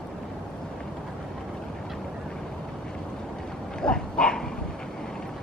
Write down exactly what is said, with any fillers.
(no speech)